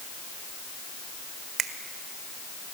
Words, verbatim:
(no speech)